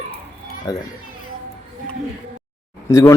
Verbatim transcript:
అదండి. ఇదిగోండి